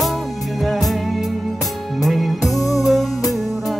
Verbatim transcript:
ฟ้องยังไงไม่รู้ว่าเมื่อไร